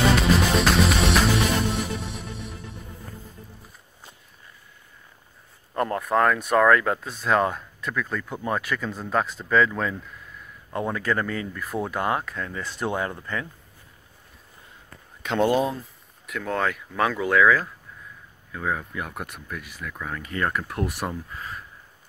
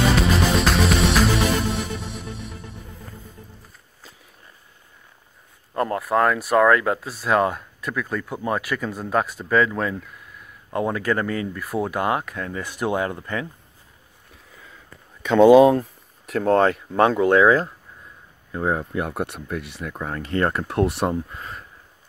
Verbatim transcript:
On my phone, sorry, but this is how I typically put my chickens and ducks to bed when I want to get them in before dark and they're still out of the pen. Come along to my mongrel area where I've, yeah, I've got some veggies now growing here. I can pull some